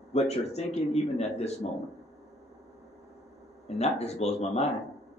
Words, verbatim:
what you're thinking even at this moment. And that just blows my mind.